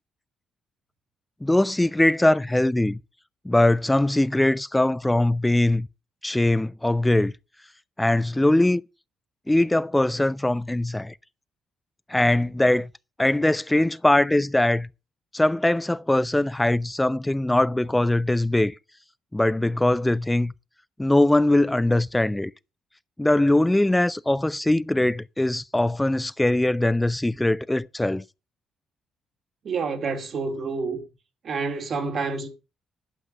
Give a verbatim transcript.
Those secrets are healthy, but some secrets come from pain, shame, or guilt and slowly eat a person from inside. And that and the strange part is that sometimes a person hides something not because it is big, but because they think no one will understand it. The loneliness of a secret is often scarier than the secret itself. Yeah, that's so true. And sometimes